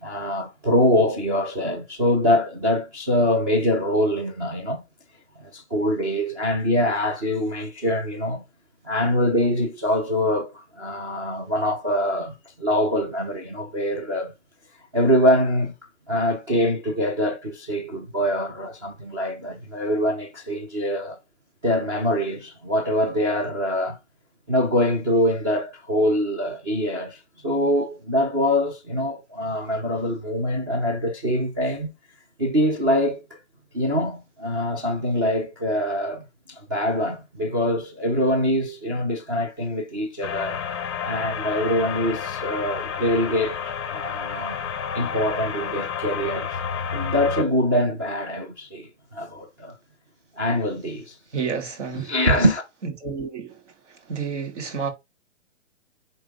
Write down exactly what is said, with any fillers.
uh, pro of yourself. So that that's a major role in uh, you know uh, school days. And yeah, as you mentioned, you know annual days, it's also uh, one of a lovable memory, you know where uh, everyone uh, came together to say goodbye or uh, something like that. You know everyone exchange uh, their memories, whatever they are uh, you know going through in that whole uh, year. So that was, you know a memorable moment, and at the same time it is like, you know uh, something like uh, a bad one, because everyone is, you know disconnecting with each other, and everyone is uh, they will get uh, important in their careers. That's a good and bad, I would say, about uh, annual days. Yes, um, Yes. the the small